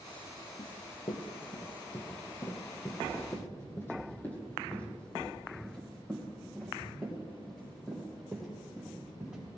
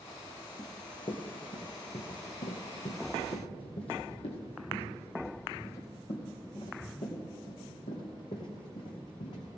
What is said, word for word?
(no speech)